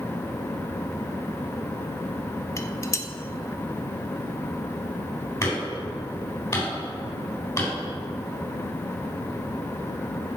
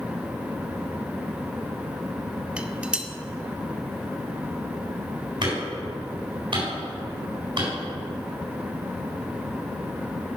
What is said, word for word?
(no speech)